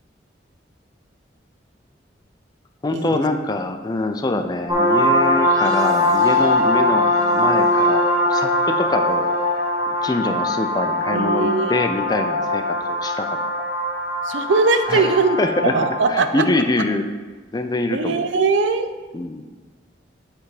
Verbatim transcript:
本当なんか、うん、そうだね。家から、家の目の前から、サップとかで近所のスーパーに買い物行ってみたいな生活をしたかそんな人いるんだ。ら。いるいるいる。全然いると思えう。うん。